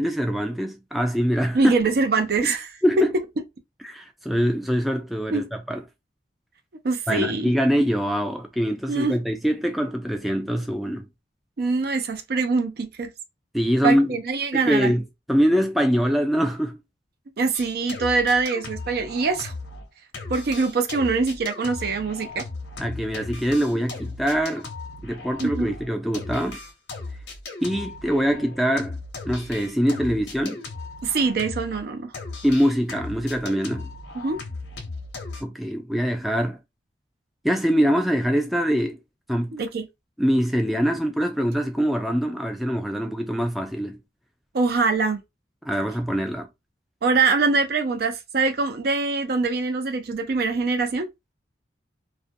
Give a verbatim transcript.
¿De Cervantes? Ah, sí, mira. Miguel de Cervantes. Soy, soy suertudo en esta parte. Bueno, aquí Sí. gané yo a quinientos cincuenta y siete contra trescientos uno. No, esas preguntitas. Sí, Para que son, nadie ganara. que son bien españolas, ¿no? Así, todo era de eso, español. Y eso, porque grupos que uno ni siquiera conoce de música. Aquí, mira, si quieres le voy a quitar deporte porque me Ujú. dijiste que no te gustaba. Y te voy a quitar, no sé, cine y televisión Sí, de eso no, no, no. y música. Música también, ¿no? Ujú. Ok, voy a dejar. Ya sé, mira, vamos a dejar esta de. Son ¿De qué? misceláneas, son puras preguntas así como random. A ver si a lo mejor dan un poquito más fáciles. Ojalá. A ver, vamos a ponerla. Ahora, hablando de preguntas, ¿sabe cómo, de dónde vienen los derechos de primera generación?